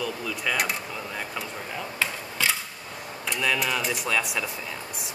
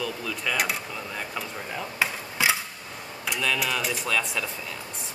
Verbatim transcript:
Little blue tab, and then that comes right out. And then uh, this last set of fans.